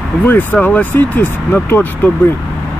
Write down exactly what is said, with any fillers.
Вы согласитесь на то, чтобы